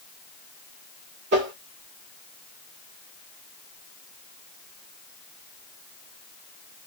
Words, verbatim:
(no speech)